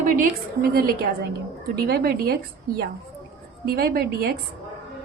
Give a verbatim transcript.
by D x हम इधर लेके आ जाएंगे, तो D Y by D x या D Y by D x